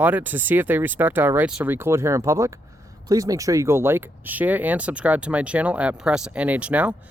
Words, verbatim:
audit to see if they respect our rights to record here in public, please make sure you go like, share, and subscribe to my channel at Press N H Now.